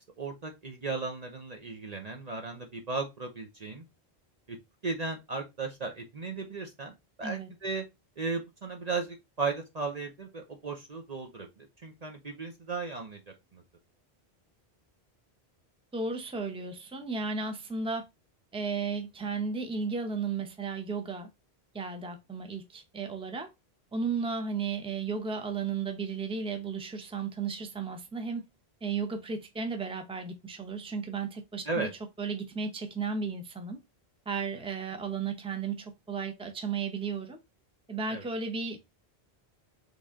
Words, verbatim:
İşte, ortak ilgi alanlarınla ilgilenen ve aranda bir bağ kurabileceğin, eee, Türkiye'den arkadaşlar edinebilirsen Evet. belki de, eee, bu sana birazcık fayda sağlayabilir ve o boşluğu doldurabilir. Çünkü, hani, birbirinizi daha iyi anlayacaksınızdır. Doğru söylüyorsun. Yani, aslında, eee, kendi ilgi alanım mesela yoga geldi aklıma ilk, eee, olarak. Onunla, hani, eee, yoga alanında birileriyle buluşursam, tanışırsam aslında hem, eee, yoga pratiklerine de beraber gitmiş oluruz. Çünkü ben tek başıma da Evet. çok, böyle, gitmeye çekinen bir insanım. Her, eee, alana kendimi çok kolaylıkla açamayabiliyorum. E, belki Evet. öyle bir